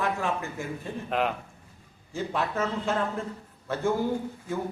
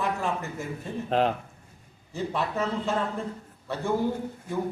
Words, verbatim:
પાત્ર આપણે કર્યું છે ને, હા એ પાત્ર અનુસાર આપણે ભજવવું એવું